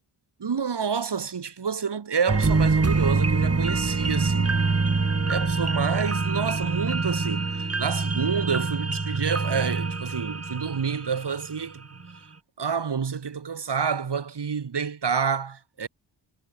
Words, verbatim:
Nossa, assim, tipo, você não. É a pessoa mais orgulhosa que eu já conheci, assim. É a pessoa mais. Nossa, muito assim. Na segunda, eu fui me despedir, é, tipo assim, fui dormir, tá? Eu falei assim, eita, ah, amor, não sei o que, tô cansado, vou aqui deitar.